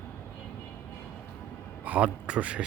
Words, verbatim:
ভাদ্র শেষে